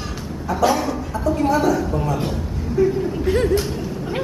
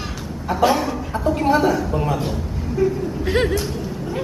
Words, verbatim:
Atau atau gimana, Bang Mato?